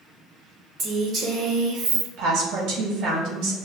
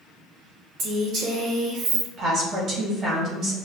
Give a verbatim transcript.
D J Passepartout Phantoms